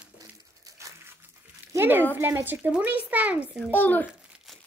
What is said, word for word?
Yine üfleme çıktı. Bunu ister misiniz? Olur.